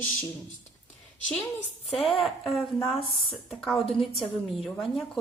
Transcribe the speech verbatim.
щільність. Щільність – це в нас така одиниця вимірювання,